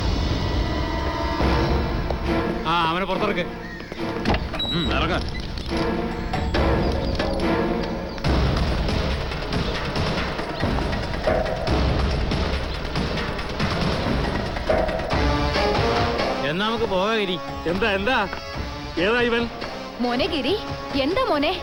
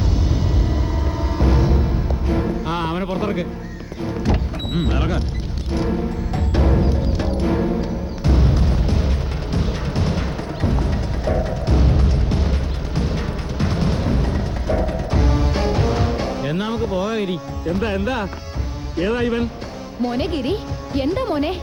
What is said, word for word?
ആ അവനെ പുറത്തിറക്ക്. ഇറങ്ങാൻ എന്നാ നമുക്ക് പോകാം ഗിരി. എന്താ എന്താ ഏതാ ഇവൻ? മോനെ ഗിരി, എന്താ മോനെ?